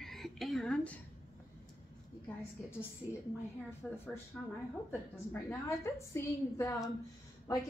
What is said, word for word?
And you guys get to see it in my hair for the first time. I hope that it doesn't right now. I've been seeing them like